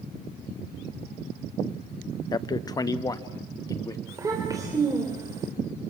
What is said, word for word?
Chapter twenty-one in width. Puppy.